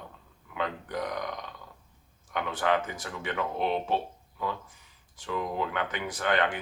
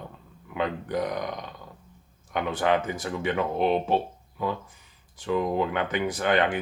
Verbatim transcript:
mag uh, ano sa atin sa gobyerno. Opo, no? So wag nating sayangin